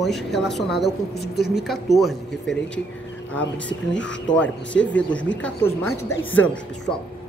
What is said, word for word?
relacionada ao concurso de dois mil e quatorze, referente à disciplina de História. Você vê, dois mil e quatorze, mais de dez anos, pessoal.